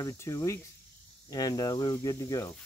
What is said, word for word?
every two weeks, and uh, we were good to go.